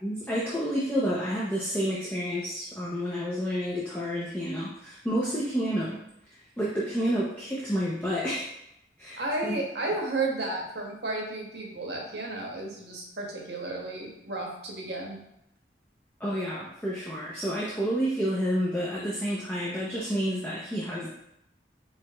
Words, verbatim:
I totally feel that. I had the same experience um, when I was learning guitar and piano, mostly piano. Like the piano kicked my butt. I I've heard that from quite a few people that piano is just particularly rough to begin. Oh yeah, for sure. So I totally feel him, but at the same time, that just means that he has